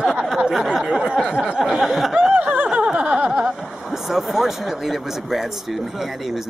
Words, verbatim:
So fortunately, there was a grad student, Handy, who's